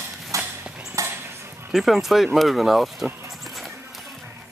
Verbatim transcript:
Keep them feet moving, Austin.